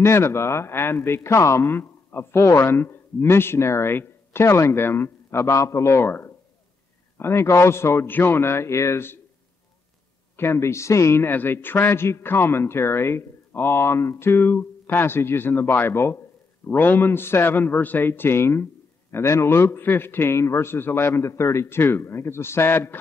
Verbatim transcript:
Nineveh and become a foreign missionary telling them about the Lord. I think also Jonah is can be seen as a tragic commentary on two passages in the Bible, Romans seven verse eighteen, and then Luke fifteen verses eleven to thirty-two. I think it's a sad